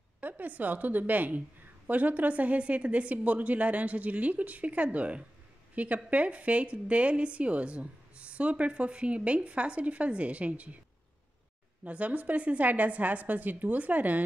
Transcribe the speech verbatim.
Oi, pessoal, tudo bem? Hoje eu trouxe a receita desse bolo de laranja de liquidificador. Fica perfeito, delicioso, super fofinho, bem fácil de fazer, gente. Nós vamos precisar das raspas de duas laranjas.